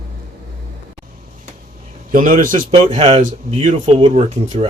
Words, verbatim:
You'll notice this boat has beautiful woodworking throughout.